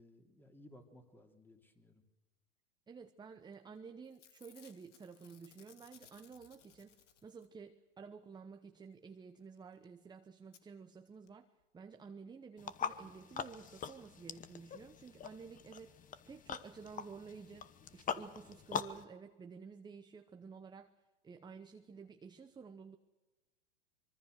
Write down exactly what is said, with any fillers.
ya iyi bakmak lazım diye düşünüyorum. Evet, ben e, anneliğin şöyle de bir tarafını düşünüyorum. Bence anne olmak için, nasıl ki araba kullanmak için ehliyetimiz var, e, silah taşımak için ruhsatımız var. Bence anneliğin de bir noktada ehliyeti ve ruhsatı olması gerektiğini düşünüyorum. Çünkü annelik evet pek çok açıdan zorlayıcı. İşte uykusuz kalıyoruz, evet bedenimiz değişiyor kadın olarak. E, aynı şekilde bir eşin sorumluluğu